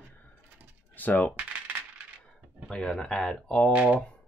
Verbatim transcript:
So I'm gonna add all